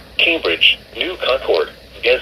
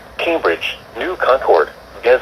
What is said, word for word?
Cambridge, New Concord.